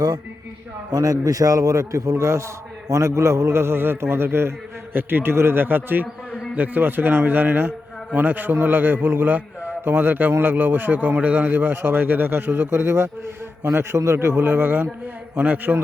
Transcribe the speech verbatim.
অনেক বিশাল বড় একটি ফুল গাছ, অনেকগুলো ফুল গাছ আছে, তোমাদেরকে একটি একটি করে দেখাচ্ছি। দেখতে পাচ্ছ কিনা আমি জানি না, অনেক সুন্দর লাগে ফুলগুলা। তোমাদের কেমন লাগলো অবশ্যই কমেন্টে জানিয়ে দিবা, সবাইকে দেখার সুযোগ করে দিবা। অনেক সুন্দর একটি ফুলের বাগান, অনেক সুন্দর।